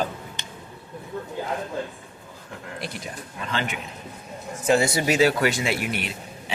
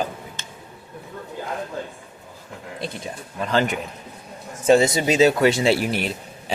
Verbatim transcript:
Thank you, Jeff. one hundred. So this would be the equation that you need.